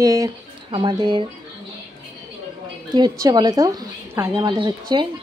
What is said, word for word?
আমাদের কি হচ্ছে বলো তো? আজ আমাদের হচ্ছে